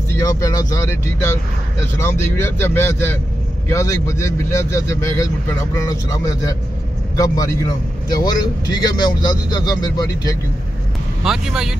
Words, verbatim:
आओ भैन सारे ठीक ठाक सलाम देई ओड़ेआ ते मैं इत्थै गया ते एक बंदे मिलने ते मैं आखेआ भैन भ्रावां सलाम इत्थै गप मारी गना ते होर ठीक है मैं हुण ज़्यादा मेहरबानी थैंक यू। हाँ जी मैं